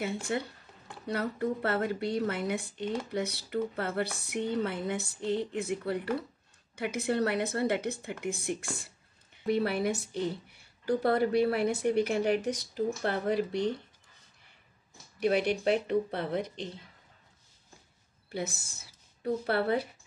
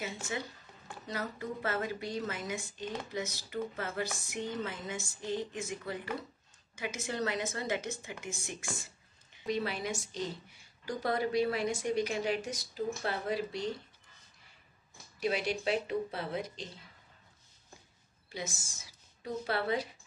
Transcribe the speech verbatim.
cancel. Now two power b minus a plus two power c minus a is equal to thirty-seven minus one, that is thirty-six. B minus a, two power b minus a, we can write this two power b divided by two power a plus two power